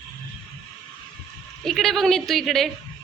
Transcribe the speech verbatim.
इकडे बघ नीतू, इकडे